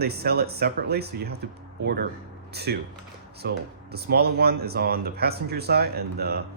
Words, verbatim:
They sell it separately, so you have to order two. So the smaller one is on the passenger side and the